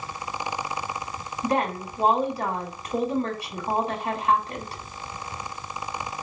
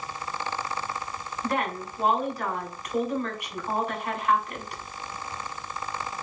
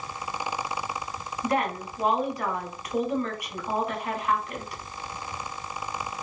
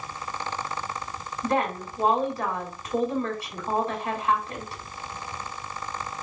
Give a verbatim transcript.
Then Wali Dad told the merchant all that had happened.